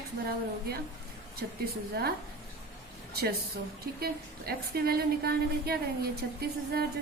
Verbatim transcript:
X बराबर हो गया छत्तीस हजार छह सौ। ठीक है, तो एक्स की वैल्यू निकालने के क्या करेंगे, छत्तीस हजार जो